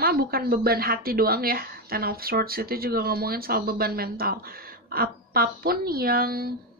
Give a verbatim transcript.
bukan beban hati doang ya. Ten of Swords itu juga ngomongin soal beban mental. Apapun yang